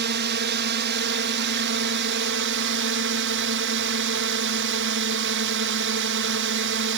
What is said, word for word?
(no speech)